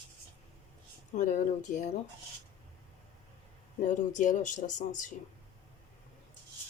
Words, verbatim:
العلو ديالو العلو ديالو عشرة سنتيم.